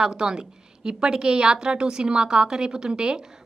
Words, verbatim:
సాగుతోంది. ఇప్పటికే యాత్ర టూ సినిమా కాకరేపుతుంటే